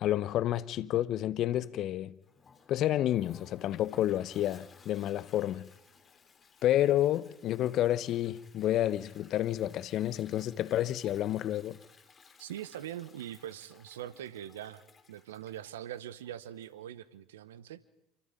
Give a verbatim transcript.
a lo mejor más chicos, pues entiendes que pues eran niños, o sea, tampoco lo hacía de mala forma. Pero yo creo que ahora sí voy a disfrutar mis vacaciones, entonces ¿te parece si hablamos luego? Sí, está bien. Y pues suerte que ya de plano ya salgas. Yo sí ya salí hoy definitivamente.